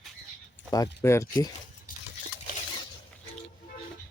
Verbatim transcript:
পাকবে আর কি।